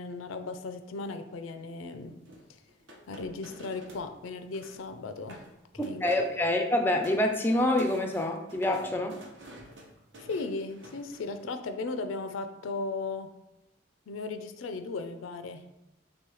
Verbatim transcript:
una roba sta settimana che poi viene a registrare qua venerdì e sabato. Ok, ok, vabbè, i pezzi nuovi come so? Ti piacciono? Fighi, sì sì, l'altra volta è venuto, abbiamo fatto, ne abbiamo registrati due mi pare.